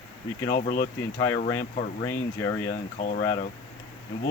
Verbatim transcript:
You can overlook the entire Rampart Range area in Colorado.